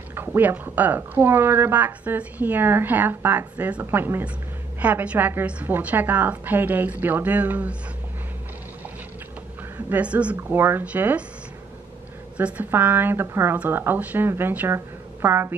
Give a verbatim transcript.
We have uh, quarter boxes here, half boxes, appointments, habit trackers, full checkoffs, paydays, bill dues. This is gorgeous. This is to find the pearls of the ocean, venture far